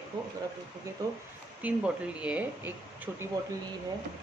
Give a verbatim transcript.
देखो अगर आप देखोगे तो तीन बॉटल लिए है, एक छोटी बॉटल ली है